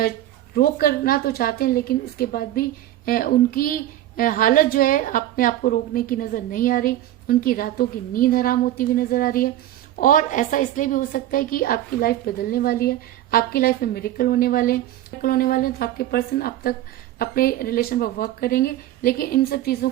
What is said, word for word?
रोक करना तो चाहते हैं, लेकिन उसके बाद भी उनकी हालत जो है अपने आप को रोकने की नजर नहीं आ रही। उनकी रातों की नींद हराम होती हुई नजर आ रही है। और ऐसा इसलिए भी हो सकता है कि आपकी लाइफ बदलने वाली है, आपकी लाइफ में मिरेकल होने वाले हैं मिरेकल होने वाले हैं तो आपके पर्सन अब तक अपने रिलेशन पर वर्क करेंगे, लेकिन इन सब चीजों